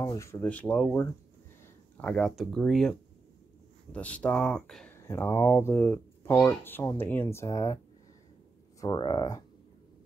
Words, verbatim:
For this lower, I got the grip, the stock, and all the parts on the inside for uh,